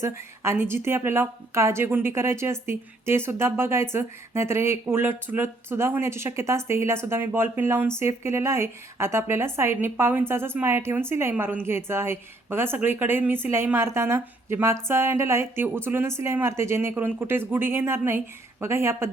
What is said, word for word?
आणि जिथे आपल्याला काळजेगुंडी करायची असती ते सुद्धा बघायचं, नाहीतर हे उलट सुलट सुद्धा होण्याची शक्यता असते. हिला सुद्धा मी बॉल पिन लावून सेव्ह केलेलं आहे. आता आपल्याला साईडने पाव इंचाचाच माया ठेवून सिलाई मारून घ्यायचं आहे. बघा सगळीकडे मी सिलाई मारताना जे मागचा हँडल आहे ते उचलूनच सिलाई मारते, जेणेकरून कुठेच गुढी येणार नाही. बघा ह्या पद्धती